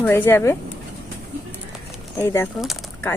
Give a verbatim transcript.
হয়ে যাবে। এই দেখো